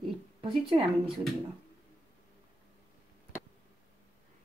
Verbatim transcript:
e posizioniamo il misurino.